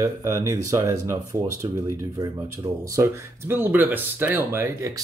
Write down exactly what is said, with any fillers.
Uh, neither side has enough force to really do very much at all. So it's been a little bit of a stalemate,